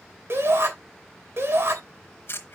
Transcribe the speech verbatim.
(no speech)